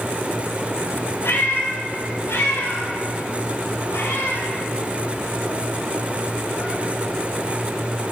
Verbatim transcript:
(no speech)